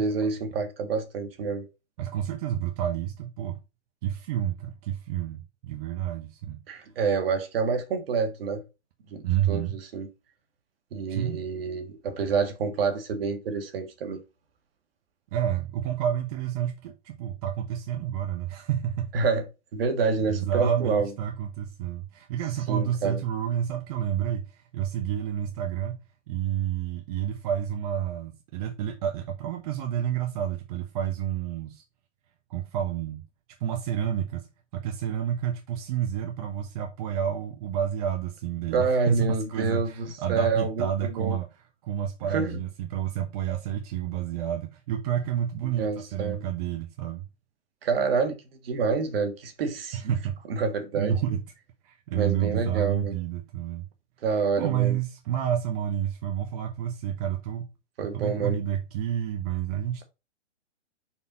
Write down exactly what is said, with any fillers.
Isso impacta bastante mesmo. Mas com certeza, Brutalista, pô, que filme, cara, que filme, de verdade, assim. É, eu acho que é o mais completo, né, de, de uhum. todos, assim. E Sim. apesar de Conclave ser bem interessante também. É, o Conclave é interessante porque, tipo, tá acontecendo agora, né? É verdade, né? Super atual. Exatamente, tá acontecendo. E, cara, você Sim, falou do cara. Seth Rogen, sabe o que eu lembrei? Eu segui ele no Instagram e, e ele faz umas... Ele, ele, a, a própria pessoa dele é engraçada, tipo, ele faz uns... Como que fala? Um, tipo, umas cerâmicas. Só que é cerâmica, tipo, cinzeiro pra você apoiar o, o baseado, assim. Daí Ai, faz umas coisas adaptadas com uma... com umas paradinhas assim, pra você apoiar certinho o baseado. E o pior é que é muito bonito a cerâmica dele, sabe? Caralho, que demais, velho. Que específico, na verdade. Muito. Mas bem legal, velho. Da hora, Pô, mas velho. Massa, Maurício. Foi bom falar com você, cara. Eu tô, Foi tô bom, corrido aqui, mas a gente